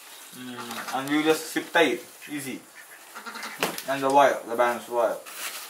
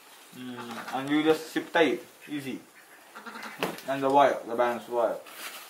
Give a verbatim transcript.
Mm, and you just sit tight, easy. And the wire, the balance wire.